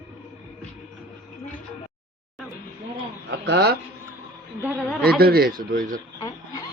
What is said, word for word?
अक्का हे घ्यायचं दोघं